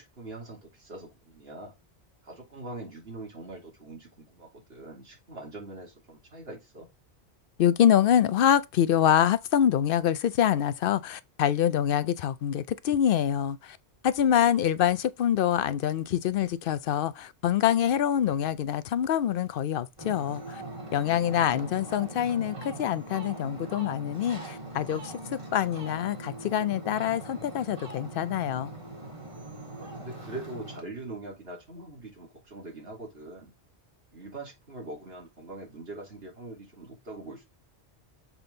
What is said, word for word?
식품이 항상 더 비싸서 고민이야. 가족 건강엔 유기농이 정말 더 좋은지 궁금하거든. 식품 안전 면에서 좀 차이가 있어? 유기농은 화학 비료와 합성 농약을 쓰지 않아서 잔류 농약이 적은 게 특징이에요. 하지만 일반 식품도 안전 기준을 지켜서 건강에 해로운 농약이나 첨가물은 거의 없죠. 영양이나 안전성 차이는 크지 않다는 연구도 많으니 가족 식습관이나 가치관에 따라 선택하셔도 괜찮아요. 아, 근데 그래도 잔류 농약이나 첨가물이 좀 걱정되긴 하거든. 일반 식품을 먹으면 건강에 문제가 생길 확률이 좀 높다고 볼 수.